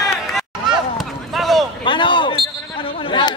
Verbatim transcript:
Mano. Mano.